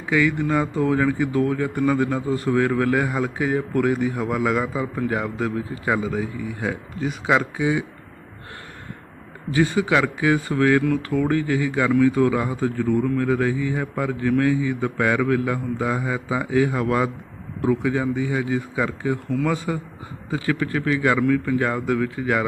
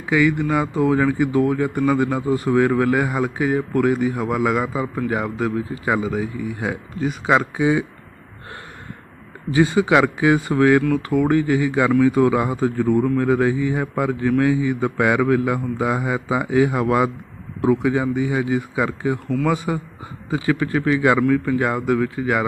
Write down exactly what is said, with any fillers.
ਕਈ ਦਿਨਾਂ ਤੋਂ ਜਾਣੀ ਕਿ ਦੋ ਜਾਂ ਤਿੰਨ ਦਿਨਾਂ ਤੋਂ ਸਵੇਰ ਵੇਲੇ ਹਲਕੇ ਜਿਹੇ ਪੁਰੇ ਦੀ ਹਵਾ ਲਗਾਤਾਰ ਪੰਜਾਬ ਦੇ ਵਿੱਚ ਚੱਲ ਰਹੀ ਹੈ, ਜਿਸ ਕਰਕੇ ਜਿਸ ਕਰਕੇ ਸਵੇਰ ਨੂੰ ਥੋੜ੍ਹੀ ਜਿਹੀ ਗਰਮੀ ਤੋਂ ਰਾਹਤ ਜ਼ਰੂਰ ਮਿਲ ਰਹੀ ਹੈ। ਪਰ ਜਿਵੇਂ ਹੀ ਦੁਪਹਿਰ ਵੇਲਾ ਹੁੰਦਾ ਹੈ ਤਾਂ ਇਹ ਹਵਾ ਰੁਕ ਜਾਂਦੀ ਹੈ, ਜਿਸ ਕਰਕੇ ਹੁਮਸ ਅਤੇ ਚਿਪਚਿਪੀ ਗਰਮੀ ਪੰਜਾਬ ਦੇ ਵਿੱਚ ਜ਼ਿਆਦਾ